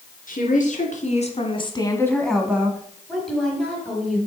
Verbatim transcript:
She reached her keys from the stand at her elbow. What do I not owe you?